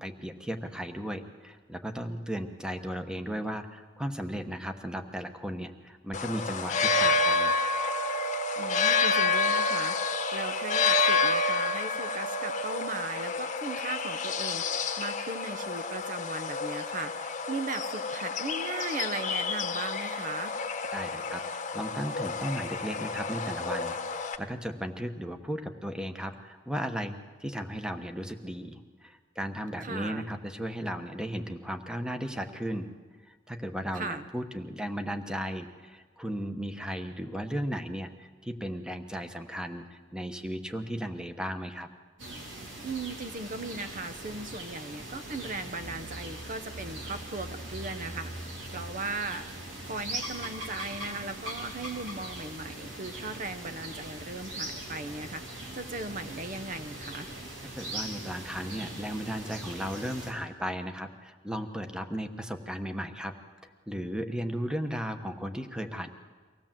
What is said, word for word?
ไปเปรียบเทียบกับใครด้วย แล้วก็ต้องเตือนใจตัวเราเองด้วยว่า ความสำเร็จนะครับสำหรับแต่ละคนเนี่ย มันก็มีจังหวะที่ต่างกัน อืม จริง ๆ ด้วยนะคะ แล้วถ้าอยากฝึกนะคะให้โฟกัสกับเป้าหมาย แล้วก็คุณค่าของตัวเองมากขึ้นในชีวิตประจำวันแบบเนี้ยค่ะ มีแบบฝึกหัดง่าย ๆ อะไรแนะนำบ้างไหมคะ? ได้เลยครับ ลองตั้งถึงเป้าหมายเล็ก ๆ นะครับในแต่ละวัน แล้วก็จดบันทึก หรือว่าพูดกับตัวเองครับว่า อะไรที่ทำให้เราเนี่ยรู้สึกดี การทำแบบค่นี้นะะ ครับจะช่วยให้เราเนี่ยได้เห็นถึงความก้าวหน้าได้ชัดขึ้น ถ้าเกิดว่าเราค่เนี่ยะ พูดถึงแรงบันดาลใจ คุณมีใคร หรือว่าเรื่องไหนเนี่ยที่เป็นแรงใจสำคัญในชีวิตช่วงที่ลังเลบ้างไหมครับ? อืม จริง ๆ ก็มีนะคะ ซึ่งส่วนใหญ่เนี่ยก็เป็นแรงบันดาลใจ ก็จะเป็นครอบครัวกับเพื่อนน่ะค่ะ เพราะว่าคอยให้กำลังใจนะคะ แล้วก็ให้มุมมองใหม่ ๆ คือถ้าแรงบันดาลใจเริ่มหายไปเนี่ยค่ะ จะเจอใหม่ได้ยังไงคะ? ถ้าเกิดว่าในบางครั้งเนี่ยแรงบันดาลใจของเราเริ่มจะหายไปนะครับ ลองเปิดรับในประสบการณ์ใหม่ ๆ ครับ หรือเรียนรู้เรื่องราวของคนที่เคยผ่าน